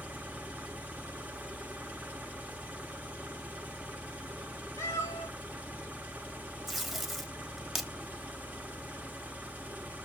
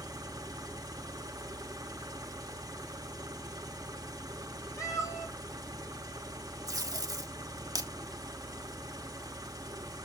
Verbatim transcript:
(no speech)